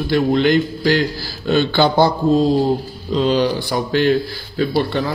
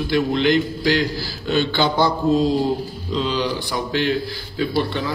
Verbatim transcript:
de ulei pe uh, capacul uh, sau pe, pe borcanaj.